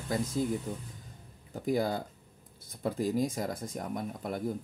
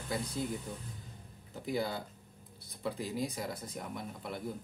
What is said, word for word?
frekuensi gitu. Tapi ya seperti ini saya rasa sih aman, apalagi untuk